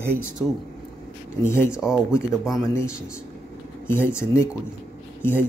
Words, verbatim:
hates too. And he hates all wicked abominations. He hates iniquity. He hates